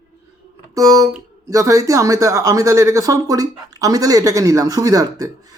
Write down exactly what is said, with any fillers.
তো যথারীতি আমি আমি তাহলে এটাকে সলভ করি। আমি তাহলে এটাকে নিলাম সুবিধার্থে।